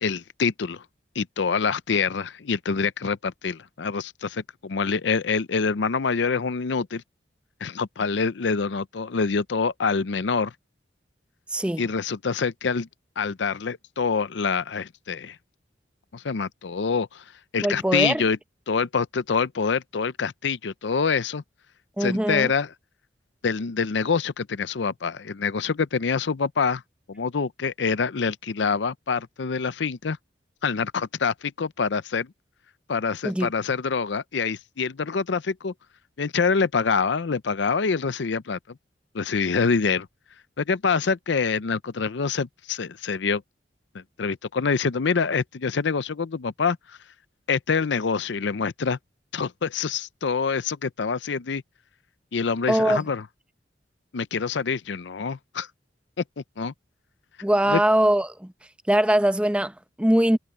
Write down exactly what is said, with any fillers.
el título y todas las tierras y él tendría que repartirlas. Ah, resulta ser que como el, el, el hermano mayor es un inútil, el papá le, le donó todo, le dio todo al menor. Sí. Y resulta ser que al, al darle todo la, este, ¿cómo se llama? Todo el, el castillo, poder. y todo el todo el poder, todo el castillo, todo eso, uh-huh. se entera del, del negocio que tenía su papá. El negocio que tenía su papá, como duque, era, le alquilaba parte de la finca al narcotráfico para hacer, para hacer, okay. para hacer droga, y ahí, y el narcotráfico bien chévere le pagaba, le pagaba y él recibía plata, recibía dinero. Pero ¿qué pasa? Que el narcotráfico se, se, se vio, se entrevistó con él diciendo, mira, este, yo hacía negocio con tu papá, este es el negocio, y le muestra todo eso, todo eso que estaba haciendo, y, y el hombre dice, oh. ah, pero me quiero salir. Yo no, no. Wow, la verdad esa suena muy